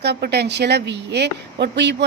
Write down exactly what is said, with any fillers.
का पोटेंशियल है V A और पी